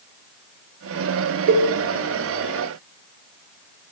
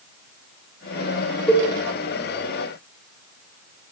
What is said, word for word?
(no speech)